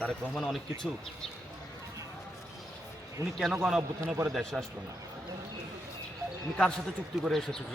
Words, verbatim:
তারেক রহমান অনেক কিছু, উনি কেন গণ অভ্যুত্থানের পরে দেশে আসলো না? উনি কার সাথে চুক্তি করে এসেছে?